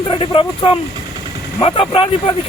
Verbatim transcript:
రెడ్డి ప్రభుత్వం మత ప్రాతిపదిక